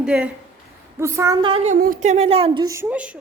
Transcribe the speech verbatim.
Şimdi bu sandalye muhtemelen düşmüş.